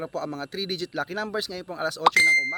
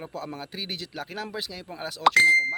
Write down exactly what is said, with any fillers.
po ang mga three digit lucky numbers ngayon pong alas otso ng umaga.